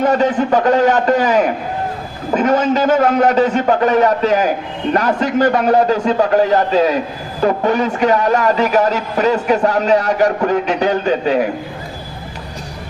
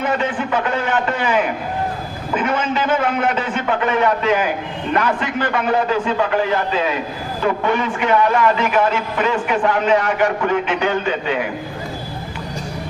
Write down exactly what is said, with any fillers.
बांग्लादेशी पकड़े जाते हैं, भिवंडी में बांग्लादेशी पकड़े जाते हैं, नासिक में बांग्लादेशी पकड़े जाते हैं, तो पुलिस के आला अधिकारी प्रेस के सामने आकर पूरी डिटेल देते हैं।